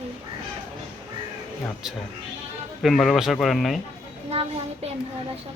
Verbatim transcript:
আচ্ছা, প্রেম ভালোবাসা করেন নাই? না ভাই, আমি প্রেম ভালোবাসা